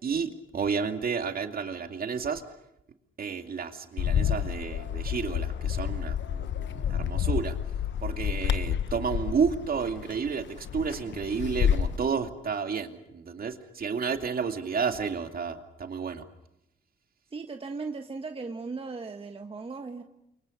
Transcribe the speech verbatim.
Y obviamente acá entra lo de las milanesas. Eh, las milanesas de, de Gírgola, que son una, una hermosura. Porque toma un gusto increíble, la textura es increíble, como todo está bien, ¿entendés? Si alguna vez tenés la posibilidad, hacelo, está, está muy bueno. Sí, totalmente. Siento que el mundo de, de los hongos es